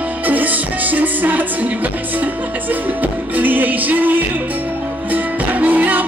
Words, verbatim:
Restrictions start to you, humiliation you. Got me out